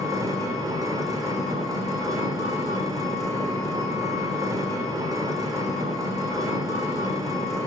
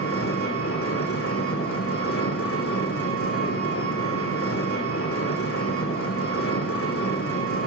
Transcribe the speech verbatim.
(no speech)